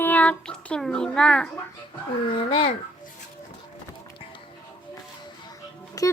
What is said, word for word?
안녕하세요, 피티입니다. 오늘은